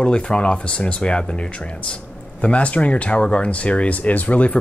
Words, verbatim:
totally thrown off as soon as we add the nutrients. The Mastering Your Tower Garden series is really for